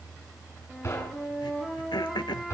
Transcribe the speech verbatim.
(no speech)